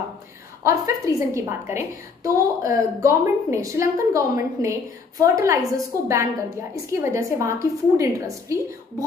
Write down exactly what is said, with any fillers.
और fifth reason की बात करें तो गवर्नमेंट ने, श्रीलंकन गवर्नमेंट ने फर्टिलाइजर्स को बैन कर दिया। इसकी वजह से वहां की फूड इंडस्ट्री